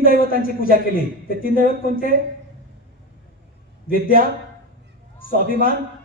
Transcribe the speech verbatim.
दैवतांची पूजा केली. ते तीन दैवत कोणते? विद्या, स्वाभिमान